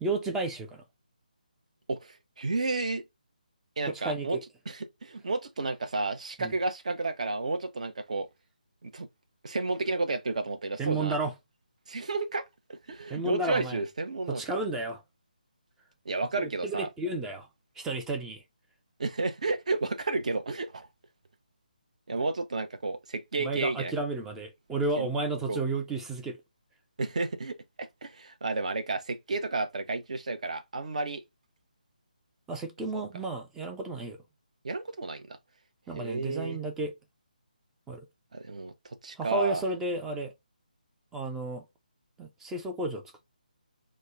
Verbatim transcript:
用地買収かな。お、へえ。え、なんか、もうちょ、もうちょっとなんかさ、資格が資格だから、うん、もうちょっとなんかこう、と専門的なことやってるかと思ったけど、専門だろ。専門か専門だろ、お前。専門だろ。土地買うんだよ。いや、わかるけどさ。って言うんだよ。一人一人に。わかるけど。いや、もうちょっとなんかこう、設計系みたいな。お前が諦めるまで、俺はお前の土地を要求し続ける。まあでもあれか、設計とかだったら外注しちゃうから、あんまり。まあ設計も、まあ、やらんこともないよ。やらんこともないんだ。なんかね、デザインだけある。あ、でも、土地か。母親それで、あれ、あの、清掃工場を作っ